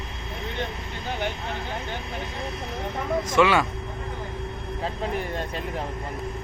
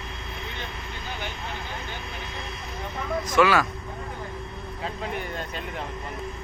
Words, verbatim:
சொல்லுண்ணா. Cut பண்ணி சொல்லுங்க அவருக்கு.